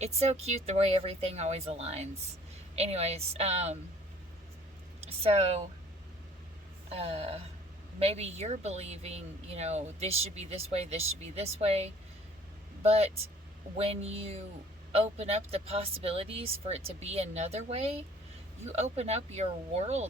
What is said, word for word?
it's so cute the way everything always aligns. Anyways, um, so, uh, maybe you're believing, you know, this should be this way, this should be this way, but when you open up the possibilities for it to be another way, you open up your world